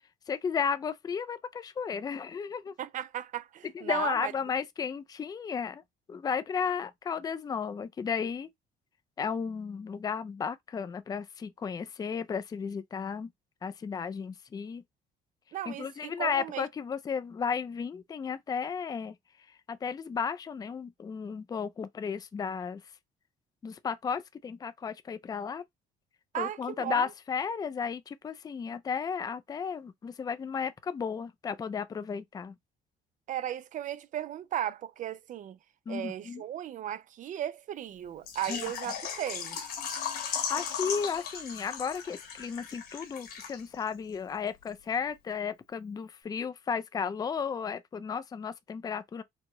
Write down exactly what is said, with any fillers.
Se quiser água fria, vai pra cachoeira. Se quiser uma Não, mas água mais quentinha, vai pra Caldas Novas, que daí é um lugar bacana para se conhecer, para se visitar a cidade em si. não, isso, e Inclusive, na como época que você vai vir, tem até, até eles baixam, né, um, um pouco o preço das, dos pacotes, que tem pacote para ir para lá, por ah, que conta bom. das férias, aí, tipo assim, até, até você vai vir numa época boa para poder aproveitar. Era isso que eu ia te perguntar, porque assim, é, Uhum. junho aqui é frio. Aí eu já sei. Aqui, assim, agora que esse clima, assim, tudo que você não sabe a época certa, a época do frio faz calor, a época, nossa, nossa temperatura.